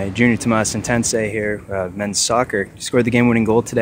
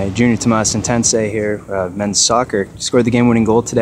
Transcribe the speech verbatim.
Junior Tomas Intense here, uh, men's soccer, scored the game-winning goal today.